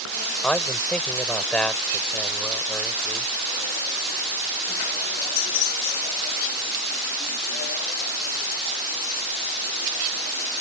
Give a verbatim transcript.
I've been thinking about that, said Samuel earnestly.